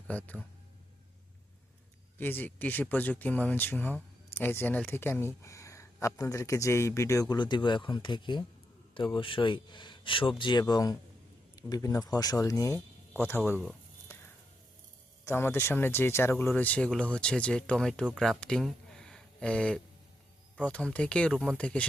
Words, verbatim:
বারাকাতুহু। কৃষি প্রযুক্তি ময়মনসিংহ এই চ্যানেল থেকে আমি আপনাদেরকে যেই ভিডিওগুলো দিব এখন থেকে, তো অবশ্যই সবজি এবং বিভিন্ন ফসল নিয়ে কথা বলবো। তো আমাদের সামনে যে চারাগুলো রয়েছে এগুলো হচ্ছে যে টমেটো গ্রাফটিং, প্রথম থেকে রোপণ থেকে